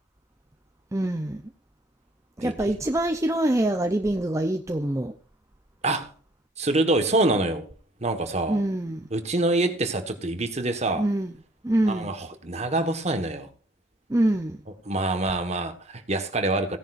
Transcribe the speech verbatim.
うん。やっぱ一番広い部屋がリビングがいいと思あ、鋭い。そうなのよ。なんかう。うさ、ん。うちの家ってさ、ちょっといびつでさ、うん。うあ、まあん。ほ長細いのよ。うん。まあまあまあ、安かれ悪かれ